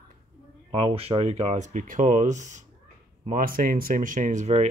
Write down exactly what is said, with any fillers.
I will show you guys, because my C N C machine is very